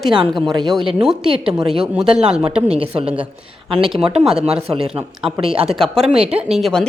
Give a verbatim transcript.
இருபத்தி நான்கு முறையோ இல்லை நூற்றி எட்டு முறையோ முதல் நாள் மட்டும் நீங்கள் சொல்லுங்கள். அன்னைக்கு மட்டும் அது மாதிரி சொல்லிடணும். அப்படி அதுக்கப்புறமேட்டு நீங்கள் வந்து